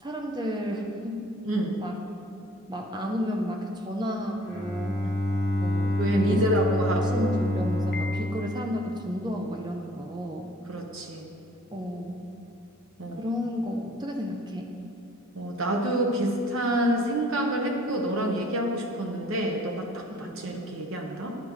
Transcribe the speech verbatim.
사람들 응. 막, 막 안 오면 막 전화하고 뭐 왜 믿으라고 하고 이러면서 막 길거리 사람들하고 전도하고 막 이러는 거. 그렇지. 어, 어. 그런 거 어떻게 생각해? 어, 나도 비슷한 생각을 했고 너랑 얘기하고 싶었는데 너가 딱 마치 이렇게 얘기한다?